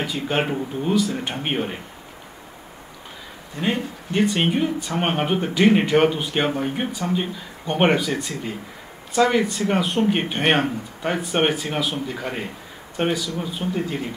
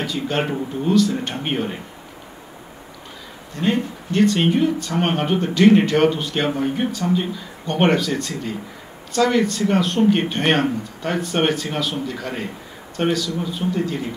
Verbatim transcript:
갈도 두스네 장기요래 되네 니 생주 참마 가도 드네 되어도스게 봐 이게 참지 공부할세 치리 자외 치가 숨기 돼야 다 자외 치가 숨기 가래 자외 숨은 숨대 들이